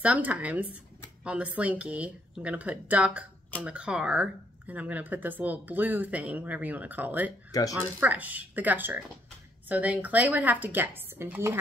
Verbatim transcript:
Sometimes on the Slinky, I'm gonna put duck on the car, and I'm gonna put this little blue thing, whatever you wanna call it, Gusher. on fresh, the Gusher. So then Clay would have to guess, and he